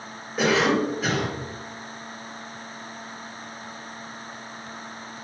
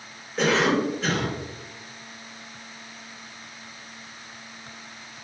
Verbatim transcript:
(no speech)